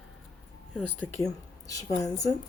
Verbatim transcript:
І ось такі швензи.